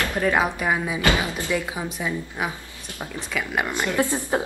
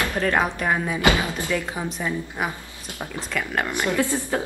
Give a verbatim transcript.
put it out there, and then, you know, the day comes and, oh, it's a fucking scam. Never mind. So this is the